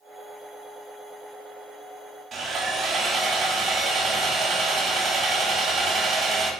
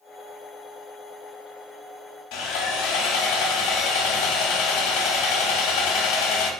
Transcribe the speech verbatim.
(no speech)